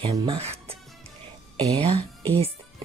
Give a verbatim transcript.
er macht. Er ist